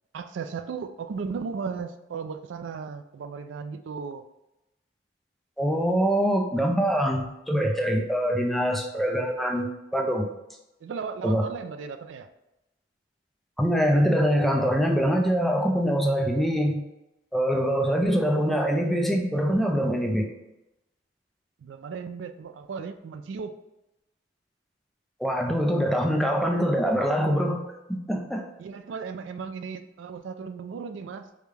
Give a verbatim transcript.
Aksesnya tuh aku belum nemu Mas, kalau buat ke sana, ke pemerintahan gitu. Oh, gampang. Coba deh cari eh, Dinas Perdagangan Bandung. Itu lewat lewat Coba. online berarti daftarnya ya? Online, nanti datanya ke kantornya bilang aja, aku punya usaha gini. Eh, lebih bagus lagi sudah punya N I B sih. Udah punya belum N I B? Belum ada yang bed, aku lagi cuma siup. Waduh, itu udah tahun kapan itu udah nggak berlaku bro. Iya itu Mas, emang, emang ini uh, usaha turun temurun sih Mas.